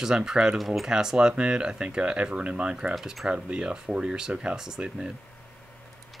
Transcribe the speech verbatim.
as I'm proud of the little castle I've made, I think uh, everyone in Minecraft is proud of the uh, forty or so castles they've made.